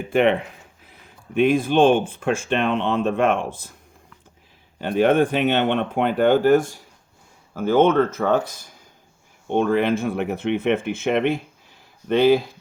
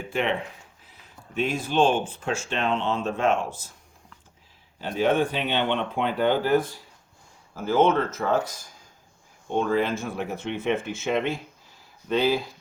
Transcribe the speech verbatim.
right there. These lobes push down on the valves. And the other thing I want to point out is, on the older trucks, older engines like a three fifty Chevy, they